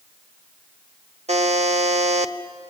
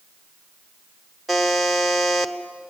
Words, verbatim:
(no speech)